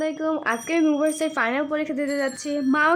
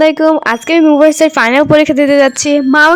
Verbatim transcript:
আসসালামু আলাইকুম। আজকে আমি মুভার্সের ফাইনাল পরীক্ষা দিতে যাচ্ছি। মা